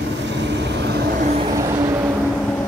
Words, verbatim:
(no speech)